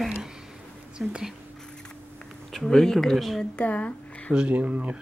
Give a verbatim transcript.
Смотри. Что, выигрываешь? Выигрываю, да. Подожди, он мне